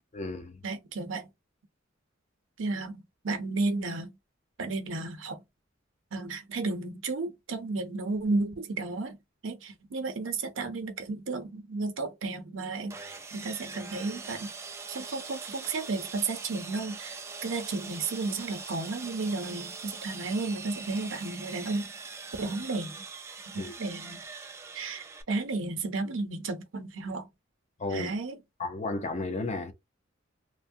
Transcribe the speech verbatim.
Ừ. Đấy kiểu vậy, nên là bạn nên là bạn nên là học, à, thay đổi một chút trong việc nấu nướng gì đó ấy. Đấy, như vậy nó sẽ tạo nên được cái ấn tượng nó tốt đẹp, và lại người ta sẽ cảm thấy bạn không không không không xét về phần gia trưởng đâu. Cái gia trưởng ngày xưa thì rất là có, nhưng bây giờ thì nó sẽ thoải mái hơn, người ta sẽ thấy là bạn là người đàn ông đáng để Ừ. để đáng để xứng đáng là người chồng của con phải họ. Ồ, đấy. còn quan trọng này nữa nè,